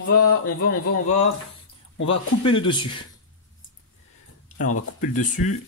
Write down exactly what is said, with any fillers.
On va, on va, on va, on va, on va couper le dessus. Alors on va couper le dessus.